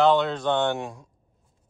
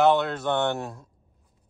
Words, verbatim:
dollars on